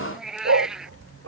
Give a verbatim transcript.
(no speech)